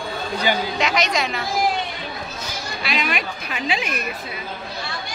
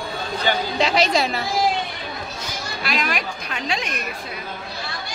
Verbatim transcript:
দেখাই যায় না, আর আমার ঠান্ডা লেগে গেছে।